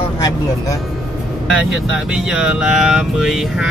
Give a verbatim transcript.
hai mươi nghìn thôi. À, hiện tại bây giờ là mười hai